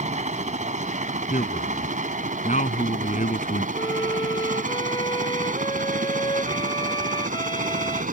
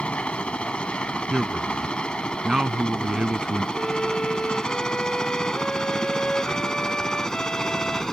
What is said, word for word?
Here we go. Now he will be able to